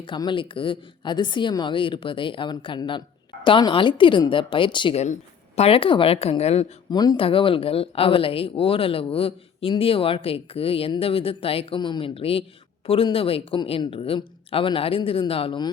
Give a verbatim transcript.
கமலிக்கு அதிசயமாக இருப்பதை அவன் கண்டான். தான் அளித்திருந்த பயிற்சிகள், பழக்க வழக்கங்கள், முன் தகவல்கள் அவளை ஓரளவு இந்திய வாழ்க்கைக்கு எந்தவித தயக்கமுமின்றி பொருந்த வைக்கும் என்று அவன் அறிந்திருந்தாலும்